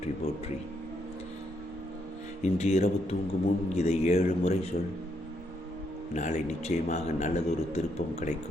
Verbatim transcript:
போற்றி போற்றி. இன்று இரவு தூங்கும் முன் இதை ஏழு முறை சொல். நாளை நிச்சயமாக நல்லதொரு திருப்பம் கிடைக்கும்.